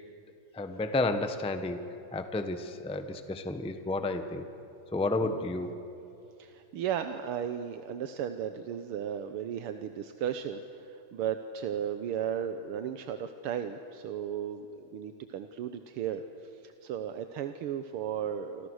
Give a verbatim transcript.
a better understanding after this uh, discussion is what I think. So what about you? Yeah, I understand that it is a very healthy discussion, but uh, we are running short of time, so we need to conclude it here. So I thank you for